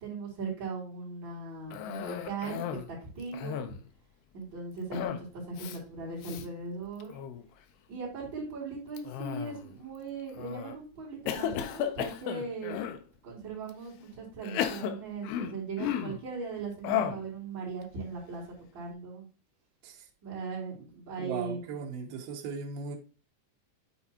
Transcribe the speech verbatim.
tenemos cerca un volcán que está activo, entonces hay muchos pasajes naturales alrededor. Oh. Y aparte el pueblito en sí ah. es muy, le llaman un pueblito porque conservamos muchas tradiciones, entonces llegas cualquier día de la semana va a haber un mariachi en la plaza tocando. Uh, hay... Wow, qué bonito, eso se ve muy...